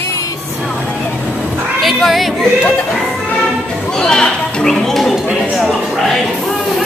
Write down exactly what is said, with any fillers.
Wait for it. What the?